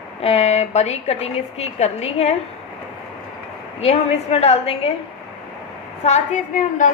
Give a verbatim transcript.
बारीक कटिंग इसकी कर ली है। ये हम इसमें डाल देंगे। साथ ही इसमें हम डाल